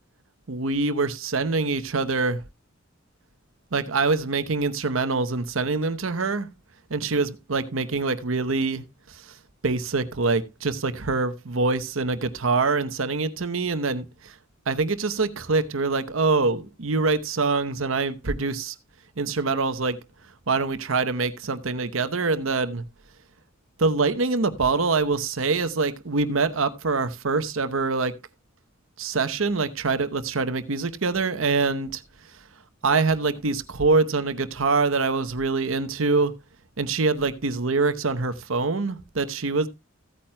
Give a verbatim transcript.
we were sending each other, like I was making instrumentals and sending them to her, and she was like making like really basic, like just like her voice and a guitar and sending it to me. And then I think it just like clicked. We were like, oh, you write songs and I produce instrumentals, like why don't we try to make something together? And then the lightning in the bottle, I will say, is like we met up for our first ever like session, like try to let's try to make music together. And I had like these chords on a guitar that I was really into, and she had like these lyrics on her phone that she was